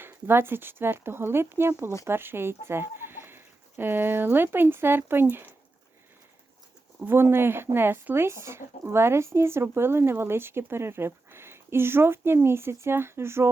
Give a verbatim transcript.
двадцять четвертого липня було перше яйце. Липень, серпень вони неслись, в вересні зробили невеличкий перерив. Із жовтня місяця,